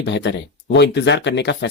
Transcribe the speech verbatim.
बेहतर है, वो इंतजार करने का फैसला